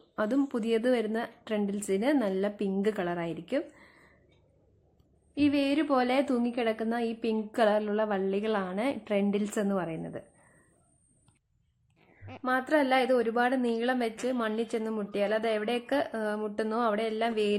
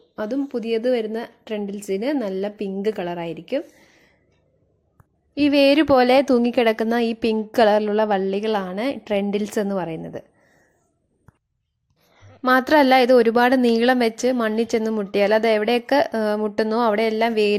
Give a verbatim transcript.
അതും പുതിയത് വരുന്ന ട്രെൻഡിൽസിന് നല്ല പിങ്ക് കളറായിരിക്കും. ഈ വേര് പോലെ തൂങ്ങിക്കിടക്കുന്ന ഈ പിങ്ക് കളറിലുള്ള വള്ളികളാണ് ട്രെൻഡിൽസ് എന്ന് പറയുന്നത്. മാത്രമല്ല ഇത് ഒരുപാട് നീളം വെച്ച് മണ്ണിൽ ചെന്ന് മുട്ടിയാൽ അത് എവിടെയൊക്കെ മുട്ടുന്നോ അവിടെയെല്ലാം വേര്